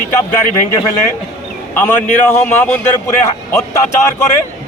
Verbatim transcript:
Pickup গাড়ি ভেঙে ফেলে আমার নিরহ মা বোনদের উপরে অত্যাচার করে।